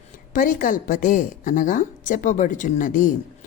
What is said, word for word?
పరికల్పతే అనగా చెప్పబడుచున్నది.